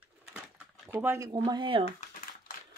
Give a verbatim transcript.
고박이 고마해요.